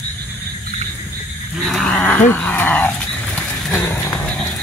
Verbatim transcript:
Hey.